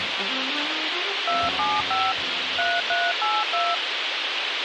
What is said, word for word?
(no speech)